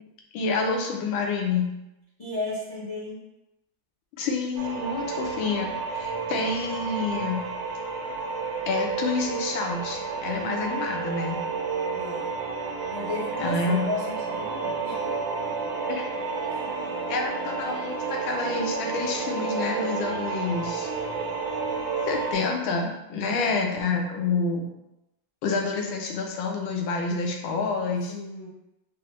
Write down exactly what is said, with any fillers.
Yellow Submarine. Sim, muito fofinha. Tem é, Twist and Shout. Ela é mais animada, né? Ela é, um- ela toca muito naquelas, naqueles filmes, né, dos anos setenta, né? É, o- os adolescentes dançando nos bailes das escolas.